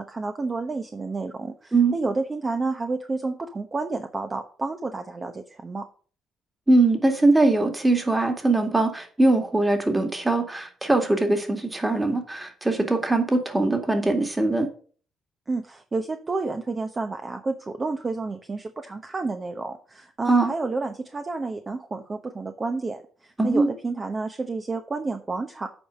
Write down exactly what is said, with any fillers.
看到更多类型的内容。那嗯有的平台呢还会推送不同观点的报道，帮助大家了解全貌。嗯，那现在有技术啊，就能帮用户来主动挑跳出这个兴趣圈儿了吗？就是多看不同的观点的新闻。嗯，有些多元推荐算法呀，会主动推送你平时不常看的内容。嗯，还啊，有浏览器插件儿呢，也能混合不同的观点。那有的哦，平台呢，设置一些观点广场，